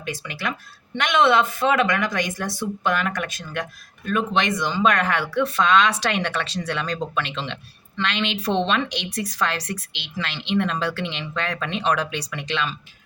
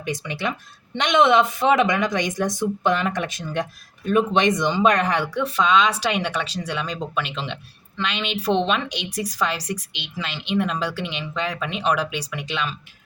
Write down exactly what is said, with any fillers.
Place பண்ணிக்கலாம். நல்ல ஒரு அஃபோர்டபுளான ப்ரைஸில் சூப்பரான கலெக்ஷனுங்க. லுக் வைஸ் ரொம்ப அழகாக இருக்குது. ஃபாஸ்ட்டாக இந்த கலெக்ஷன்ஸ் எல்லாமே புக் பண்ணிக்கோங்க. Nine eight four one eight six five six eight nine இந்த நம்பருக்கு நீங்கள் என்கொயரி பண்ணி ஆர்டர் ப்ளேஸ் பண்ணிக்கலாம்.